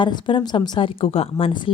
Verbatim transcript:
പരസ്പരം സംസാരിക്കുക, മനസ്സിലാക്കുക.